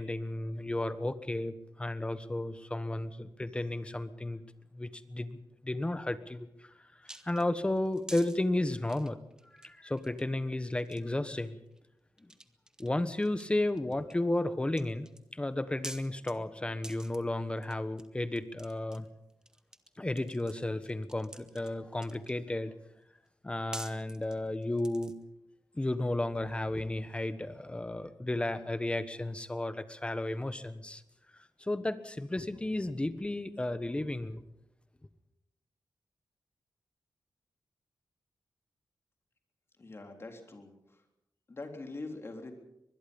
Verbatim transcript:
pretending you are okay, and also someone's pretending something which did did not hurt you, and also everything is normal. So pretending is like exhausting. Once you say what you are holding in, uh, the pretending stops, and you no longer have edit uh, edit yourself in compl- uh, complicated, and uh, you you no longer have any hide uh, rela- reactions or like swallow emotions. So that simplicity is deeply uh, relieving. Yeah, that's true. That relieve everything.